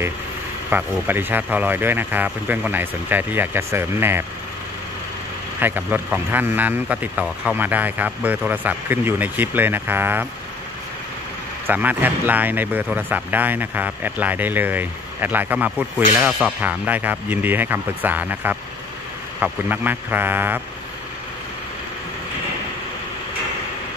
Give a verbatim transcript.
ฝากอู่ปริชาติทอลอยด้วยนะครับเพื่อนๆคนไหนสนใจที่อยากจะเสริมแหนบให้กับรถของท่านนั้นก็ติดต่อเข้ามาได้ครับเบอร์โทรศัพท์ขึ้นอยู่ในคลิปเลยนะครับสามารถแอดไลน์ในเบอร์โทรศัพท์ได้นะครับแอดไลน์ได้เลยแอดไลน์เข้ามาพูดคุยแล้วก็สอบถามได้ครับยินดีให้คำปรึกษานะครับขอบคุณมากๆครับ